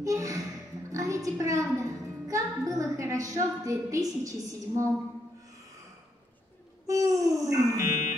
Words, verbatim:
Эх, а ведь и правда, как было хорошо в две тысячи седьмом.